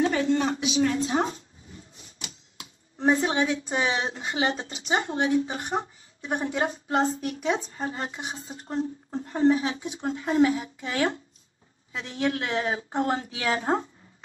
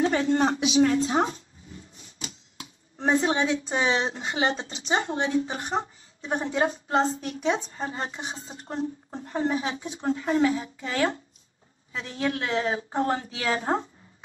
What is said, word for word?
بعد ما جمعتها مازال غادي نخليها ترتاح وغادي ترخى. دابا غنديرها في بلاستيكات بحال هكا، خاصها تكون تكون بحال ما هكا، تكون بحال ما هكايا. هذه هي القوام ديالها.